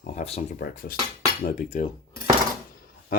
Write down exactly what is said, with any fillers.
I'll have some for breakfast. No big deal.